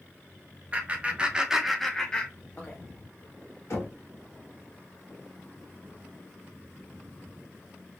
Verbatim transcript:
Okay.